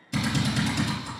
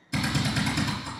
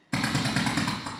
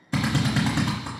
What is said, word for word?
(no speech)